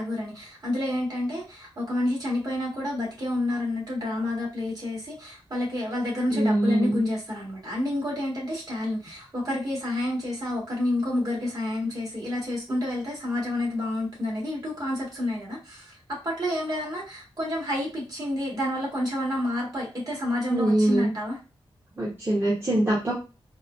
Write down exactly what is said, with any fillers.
అని. అందులో ఏంటంటే ఒక మనిషి చనిపోయినా కూడా బతికే ఉన్నారన్నట్టు డ్రామాగా ప్లే చేసి వాళ్ళకి వాళ్ళ దగ్గర నుంచి డబ్బులన్నీ గుంజేస్తారనమాట. అండ్ ఇంకోటి ఏంటంటే స్టాలిన్ ఒకరికి సహాయం చేసి ఆ ఒకరిని ఇంకో ముగ్గురికి సహాయం చేసి ఇలా చేసుకుంటూ వెళ్తే సమాజం అనేది బాగుంటుంది అనేది ఈ టూ కాన్సెప్ట్స్ ఉన్నాయి కదా. అప్పట్లో ఏం లేదన్నా కొంచెం హైప్ ఇచ్చింది, దానివల్ల కొంచెం అన్నా మార్పు అయితే సమాజంలో వచ్చిందంటావా? వచ్చింది వచ్చింది తప్ప